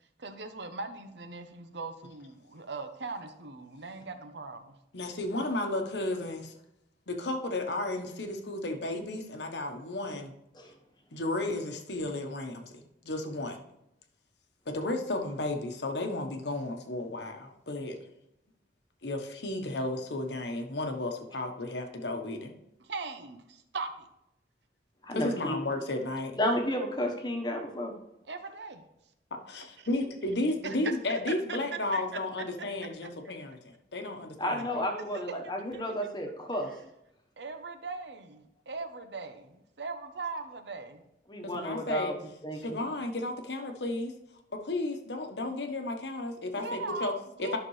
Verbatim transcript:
Because guess what? My nieces and nephews go to uh, county school. They ain't got them problems. Now, see, one of my little cousins, the couple that are in city schools, they babies, and I got one. Jerez is still in Ramsey. Just one. But the rest of them babies, so they won't be going for a while. But if he goes to a game, one of us will probably have to go with him. King, stop it. Because his mom works at night. Don't you ever cuss King out before? Every day. Uh, these, these, these black dogs don't understand gentle parenting. They don't understand. I know. I mean, what, like, I know I said cuss. Every day. Every day. Several times a day. We want to say, Siobhan, get off the counter, please. Or please don't don't get near my counters. If I yeah. say put your if I